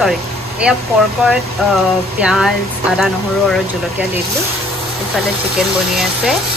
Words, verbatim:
Sorry, এয়া পৰ্কত পিয়াজ আদা নহৰু আৰু জলকীয়া দি দিলোঁ। ইফালে চিকেন বনি আছে।